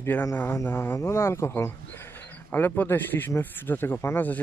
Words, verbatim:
zbiera na, na, no, na alkohol. Ale podeszliśmy do tego pana,